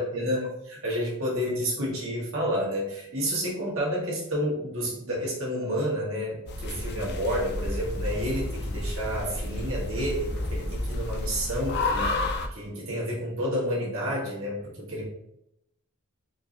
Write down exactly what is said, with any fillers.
pena a gente poder discutir e falar, né. Isso sem contar da questão dos da questão humana, né, que o filme aborda, por exemplo, né, ele ter que deixar a filhinha dele, porque ele tem que ir numa missão que que que tem a ver com toda a humanidade, né, porque o que ele